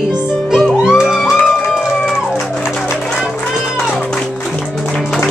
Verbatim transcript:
Please.